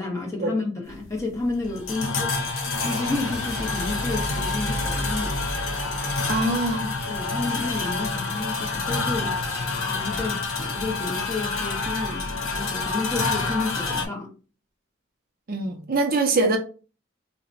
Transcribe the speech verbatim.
嘛，而且他们本来，而且他们那个公司，公司内部制度里面就有曾经是保密的。哦。对，他们那里面好像是都会有一个，就比如说是新闻，然后他们就是他们写的上。嗯，那就写的